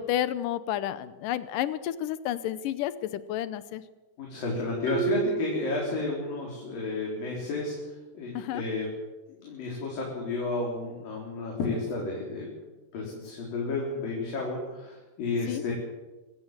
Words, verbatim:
termo para hay hay muchas cosas tan sencillas que se pueden hacer. Muchas alternativas. Fíjate que hace unos, eh, meses, eh, Ajá. em, mi esposa acudió a un a una fiesta de de presentación del bebé, un baby shower, y, este Sí.